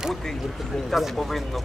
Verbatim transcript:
бути, і це повинно